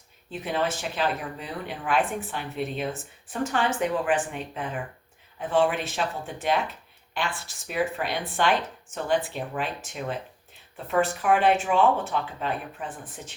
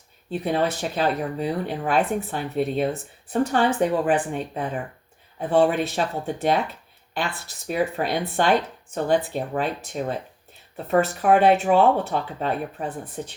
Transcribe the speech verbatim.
You can always check out your moon and rising sign videos. Sometimes they will resonate better. I've already shuffled the deck, asked Spirit for insight, so let's get right to it. The first card I draw will talk about your present situation.